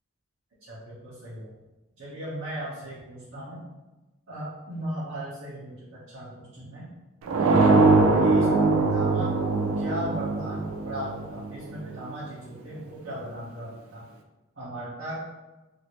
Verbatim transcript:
अच्छा, फिर तो सही है। चलिए, अब मैं आपसे एक पूछता हूँ। अ, महाभारत से रिलेटेड अच्छा क्वेश्चन है। भीष्म पितामह को क्या वरदान प्राप्त था? भीष्म पितामह जी जो थे उनको क्या वरदान प्राप्त था? अमरता,